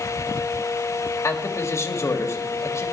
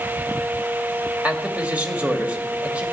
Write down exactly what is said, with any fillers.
At the physician's orders, a